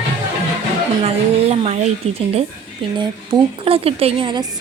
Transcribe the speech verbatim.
നല്ല മഴ കിട്ടിയിട്ടുണ്ട്. പിന്നെ പൂക്കളൊക്കെ ഇട്ട് കഴിഞ്ഞാൽ നല്ല